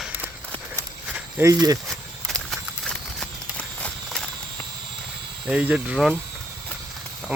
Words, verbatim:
এই যে এই যে ড্রোন